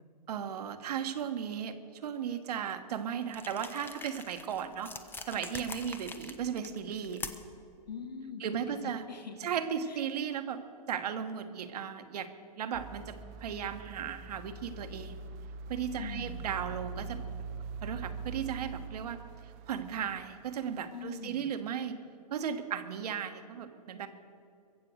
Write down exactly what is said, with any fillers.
เอ่อ ถ้าช่วงนี้ ช่วงนี้จะ จะไม่นะคะ แต่ว่าถ้า ถ้าเป็นสมัยก่อนเนาะ สมัยที่ยังไม่มีเบบี๋ ก็จะเป็นซีรีส์ อืม หรือไม่ก็จะ ใช่ ติดซีรีส์แล้วแบบจากอารมณ์หงุดหงิด อ่า อยาก แล้วแบบมันจะพยายามหา หาวิธีตัวเอง เพื่อที่จะให้ดาวน์ลง ก็จะ ขอโทษค่ะ เพื่อที่จะให้แบบเรียกว่าผ่อนคลาย ก็จะเป็นแบบอืดูซีรีส์ หรือไม่ก็จะ ด อ่านนิยาย ก็แบบเหมือนแบบ